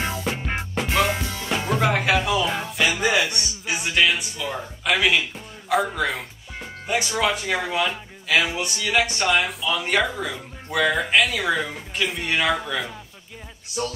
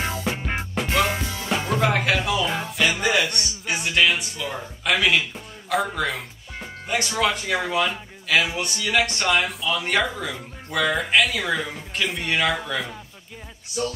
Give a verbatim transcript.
Well, we're back at home, and this is the dance floor. I mean, art room. Thanks for watching, everyone, and we'll see you next time on the art room, where any room can be an art room. So